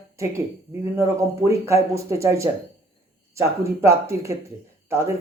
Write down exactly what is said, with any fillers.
থেকে বিভিন্ন রকম পরীক্ষায় বসতে চাইছেন চাকুরি প্রাপ্তির ক্ষেত্রে, তাদের